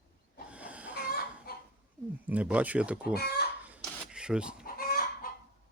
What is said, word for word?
Не бачу я такого щось.